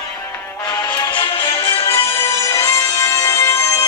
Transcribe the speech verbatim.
(no speech)